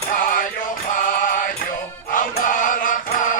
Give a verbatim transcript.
Hayo, hayo, ang barakah.